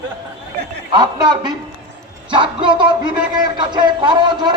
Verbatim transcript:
আপনার জাগ্রত বিবেকের কাছে করজোড়ে